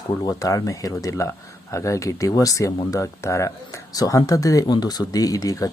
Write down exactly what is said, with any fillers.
ಕೊಳ್ಳುವ ತಾಳ್ಮೆ ಇರೋದಿಲ್ಲ, ಹಾಗಾಗಿ ಡಿವೋರ್ಸ್ಗೆ ಮುಂದಾಗ್ತಾರೆ. ಸೊ ಅಂಥದ್ದೇ ಒಂದು ಸುದ್ದಿ ಇದೀಗ